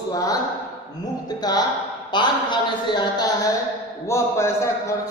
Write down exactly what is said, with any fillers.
स्वाद मुफ्त का पान खाने से आता है, वह पैसा खर्च